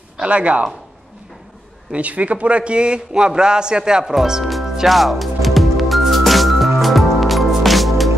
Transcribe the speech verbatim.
É legal. A gente fica por aqui. Um abraço e até a próxima. Tchau.